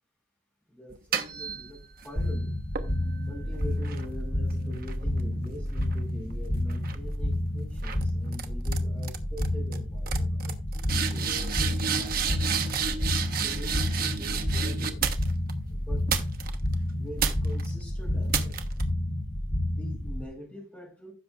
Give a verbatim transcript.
That's absolutely finally cultivating awareness, creating replacement behavior, maintaining patience, and building a supportive environment are key to preventing this journey. But with consistent effort, the negative pattern